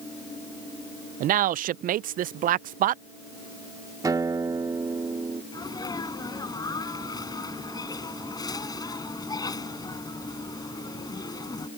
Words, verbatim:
And now, shipmates, this black spot.